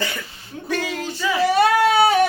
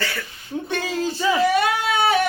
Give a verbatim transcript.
DJ